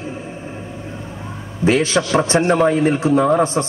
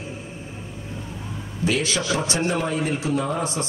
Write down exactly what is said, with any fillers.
ദേശപ്രച്ഛന്നമായി നിൽക്കുന്ന R S